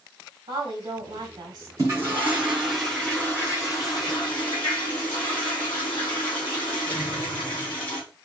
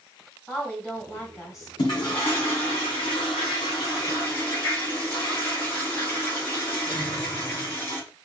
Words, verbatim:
Ollie don't like us.